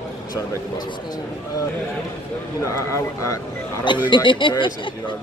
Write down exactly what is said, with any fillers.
Trying to make the most of it. Uh, you know, I, I, I, I don't really like embarrassing, you know.